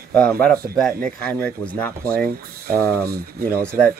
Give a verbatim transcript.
Um, right off the bat, Nick Heinrich was not playing, um, you know, so that